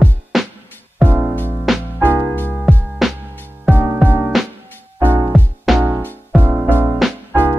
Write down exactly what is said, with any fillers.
(no speech)